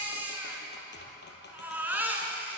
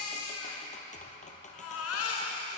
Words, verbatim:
(no speech)